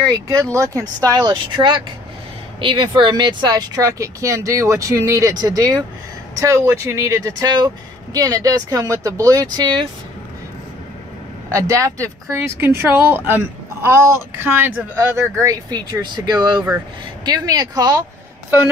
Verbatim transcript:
Very good looking, stylish truck. Even for a mid-sized truck, it can do what you need it to do. Tow what you need it to tow. Again, it does come with the Bluetooth, adaptive cruise control, um, all kinds of other great features to go over. Give me a call.